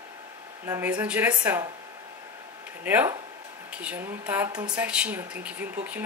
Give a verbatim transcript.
na mesma direção, entendeu? Aqui já não tá tão certinho, tem que vir um pouquinho